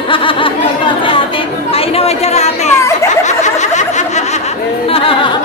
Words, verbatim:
Ito si ate. Ay na, ate.